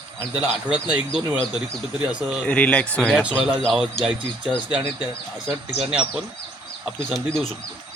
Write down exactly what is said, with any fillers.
आणि त्याला आठवड्यातला एक दोन वेळा तरी कुठेतरी असं रिलॅक्स रिलॅक्स व्हायला जावं जायची इच्छा असते आणि त्या अशा ठिकाणी आपण आपली संधी देऊ शकतो.